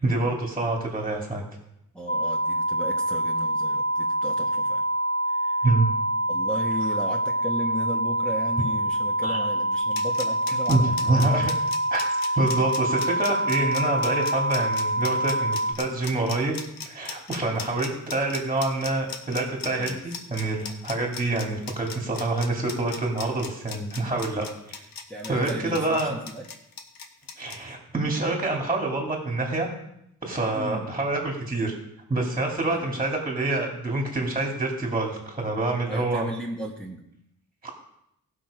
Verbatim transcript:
دي برضه صعبة تبقى هي ساعتها. اه اه، دي بتبقى اكسترا جبنه موتزاريلا، دي بتبقى تحفه فعلا. مم. والله لو قعدت اتكلم من هنا لبكره يعني مش هنتكلم عن الأكل، مش هنبطل اتكلم عن الاكل. بالظبط، بس الفكرة ايه ان انا بقالي حبة يعني زي ما قلت لك اني ابتديت جيم قريب، فانا حاولت اقلب نوعا ما الاكل بتاعي هيلثي، يعني الحاجات دي يعني فكرتني صراحة ما حدش يطلب اكل النهاردة، بس يعني هنحاول لا. تعمل غير كده كالوري ريستريكشن في بقى الاكل. مش قوي كده، انا بحاول ابلك من ناحية، امم. فبحاول اكل كتير، بس في نفس الوقت مش عايز اكل اللي هي دهون كتير، مش عايز ديرتي بالك، فانا بعمل اللي ايوه، هو. تعمل لين بالكينج.